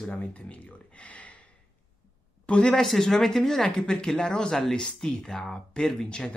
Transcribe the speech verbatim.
sicuramente migliore. Poteva essere sicuramente migliore anche perché la rosa allestita per Vincente